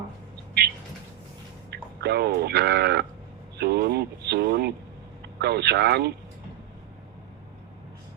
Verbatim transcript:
เก้าห้าศูนย์ศูนย์เก้าสาม